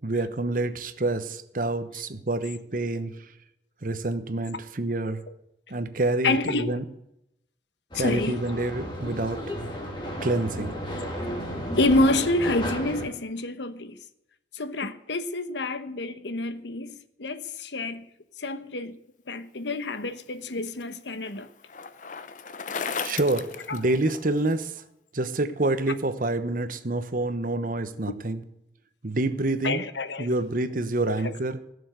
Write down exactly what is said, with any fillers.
We accumulate stress, doubts, worry, pain, resentment, fear, and carry it And e- even carry it sorry, even day without cleansing. emotional hygiene is essential for peace. So practices that build inner peace. Let's share some pri- practical habits which listeners can adopt. Sure, daily stillness, just sit quietly for five minutes, no phone, no noise, nothing. Deep breathing, your breath is your anchor.